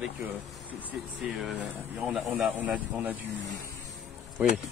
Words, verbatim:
Avec, euh, c'est, c'est, euh, on a, on a, on a, on a du. Oui.